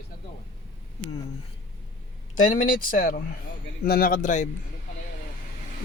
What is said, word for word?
Hmm. ten minutes sir, na nakadrive.